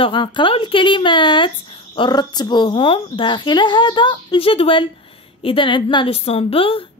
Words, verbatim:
غنقراو الكلمات ونرتبوهم داخل هذا الجدول. اذا عندنا لو سون بو